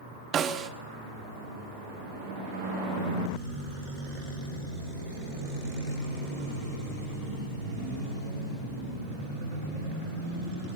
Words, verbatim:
(no speech)